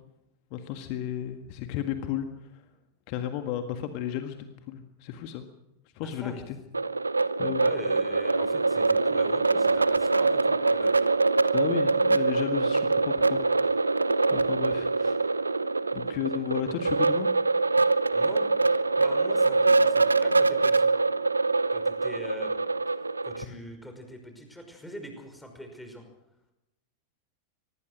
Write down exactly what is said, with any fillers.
Maintenant, c'est c'est que mes poules. Carrément, ma, ma femme, elle est jalouse de mes poules. C'est fou ça. Je pense Ta que je vais la femme? quitter. Ah oui. Ouais, euh, en fait, c'est tes poules avant tout, c'est ta passion avant tout. Ouais. Bah oui, elle est jalouse, je comprends pas pourquoi. Enfin bref. Donc, euh, donc voilà, toi tu fais quoi demain? Moi, bah moi c'est un peu ça, c'est là quand t'es petit. Quand t'étais euh, quand tu quand t'étais petit, tu vois, tu faisais des courses un peu avec les gens.